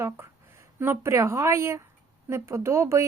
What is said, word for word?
так напрягає, не подобається.